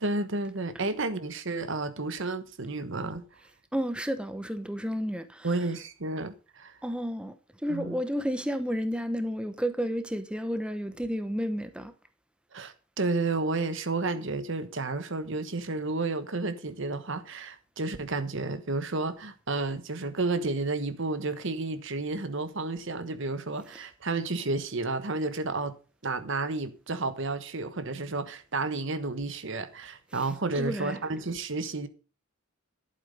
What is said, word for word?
对对对，哎，那你是呃独生子女吗？嗯，是的，我是独生女。我也是。哦，就是我嗯，就很羡慕人家那种有哥哥有姐姐或者有弟弟有妹妹的。对对对，我也是。我感觉就是，假如说，尤其是如果有哥哥姐姐的话，就是感觉，比如说，呃，就是哥哥姐姐的一步就可以给你指引很多方向。就比如说，他们去学习了，他们就知道哦，哪哪里最好不要去，或者是说哪里应该努力学，然后或者是说对，他们去实习。